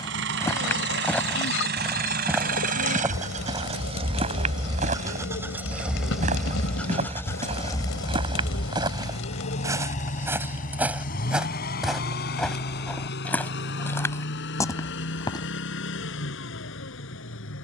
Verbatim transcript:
(no speech)